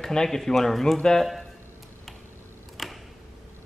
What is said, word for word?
Connect if you want to remove that.